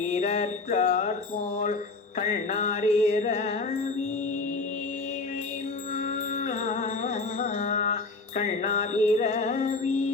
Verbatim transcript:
நீரற்றார் போல் கண்ணாரேரவி கண்ணாரேரவி